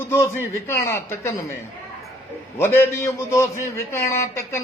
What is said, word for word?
ॿुधोसीं विकाणा टकनि में वॾे ॾींहुं ॿुधोसीं विकाणा टकनि